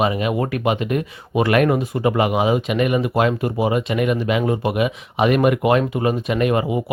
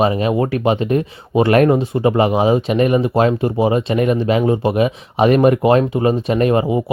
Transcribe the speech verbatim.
பாருங்கள். ஓட்டி பார்த்துட்டு ஒரு லைன் வந்து சூட்டபிள் ஆகும். அதாவது சென்னையிலேருந்து கோயம்புத்தூர் போகிற, சென்னையிலேருந்து பெங்களூர் போக, அதே மாதிரி கோயம்புத்தூர்லேருந்து சென்னை வரவோ,